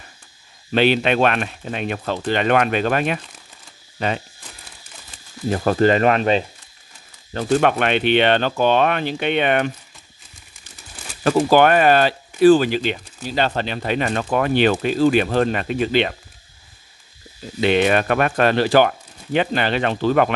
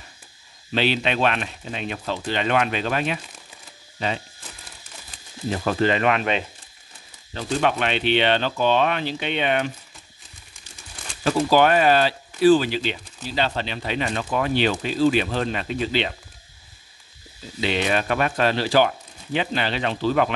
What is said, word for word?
Made in Taiwan này, cái này nhập khẩu từ Đài Loan về các bác nhé. Đấy, nhập khẩu từ Đài Loan về. Dòng túi bọc này thì nó có những cái, nó cũng có ưu và nhược điểm, nhưng đa phần em thấy là nó có nhiều cái ưu điểm hơn là cái nhược điểm để các bác lựa chọn. Nhất là cái dòng túi bọc này.